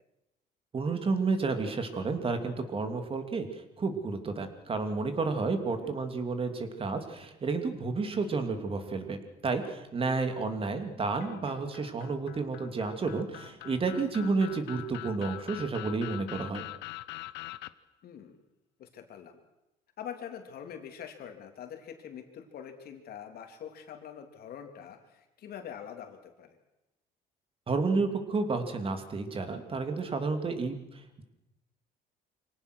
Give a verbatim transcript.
পুনর্জন্মে যারা বিশ্বাস করেন তারা কিন্তু কর্মফলকে খুব গুরুত্ব দেন, কারণ মনে করা হয় বর্তমান জীবনের যে কাজ এটা কিন্তু ভবিষ্যৎ জন্মে প্রভাব ফেলবে। তাই ন্যায়, অন্যায়, দান বা হচ্ছে সহানুভূতির মতো যে আচরণ, এটাকে জীবনের যে গুরুত্বপূর্ণ অংশ সেটা বলেই মনে করা হয়। হুম, বুঝতে পারলাম। আবার যারা ধর্মে বিশ্বাস করে না তাদের ক্ষেত্রে মৃত্যুর পরের চিন্তা বা শোক সামলানোর ধরনটা কিভাবে আলাদা হতে পারে? ধর্মনিরপেক্ষ বা হচ্ছে নাস্তিক যারা, তারা কিন্তু সাধারণত এই